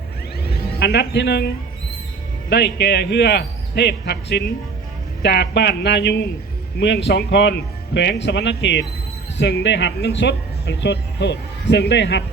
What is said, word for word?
อันดับที่หนึ่งได้แก่เรือเทพทักษิณจากบ้านนายุงเมืองสองคอนแขวงสวรรณเขตซึ่งได้หับเงินสดสดโทษซึ่งได้หับ